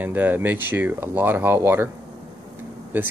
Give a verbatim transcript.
and uh, it makes you a lot of hot water.